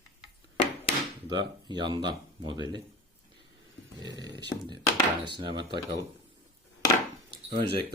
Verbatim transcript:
Bu da yandan modeli. Ee, şimdi bir tanesini hemen takalım. Öncelikle